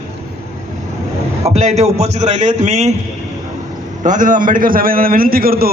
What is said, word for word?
आपल्या इथे उपस्थित राहिलेत, मी रामचंद्र आंबेडकर साहेबांना विनंती करतो